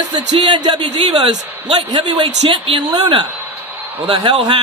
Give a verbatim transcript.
The T N W Divas Light Heavyweight Champion Luna. Well, the Hellhound